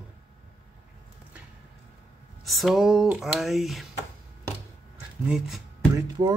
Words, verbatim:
So I need breathwork.